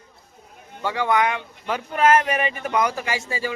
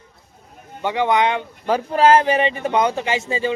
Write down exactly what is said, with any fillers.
बघा वा भरपूर आहे व्हेरायटी, तर भाव तर काहीच नाही तेवढं.